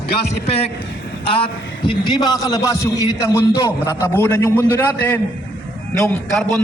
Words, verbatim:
gas effect, at hindi makakalabas yung init ng mundo. Matatabunan yung mundo natin nung carbon